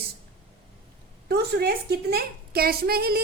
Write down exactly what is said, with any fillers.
तो सुरेश कितने कैश में ही लिए?